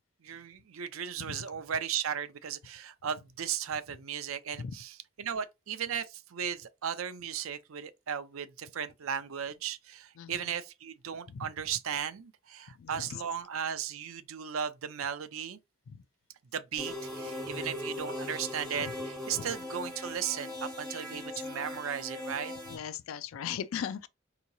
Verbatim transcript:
your your dreams was already shattered because of this type of music. And you know what, even if with other music with uh, with different language, even Mm-hmm. if you don't understand, as Yes. long as you do love the melody, the beat, even if you don't understand it, you're still going to listen up until you're able to memorize it, right? Yes, that's right.